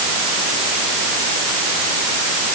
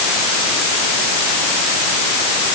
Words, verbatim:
(no speech)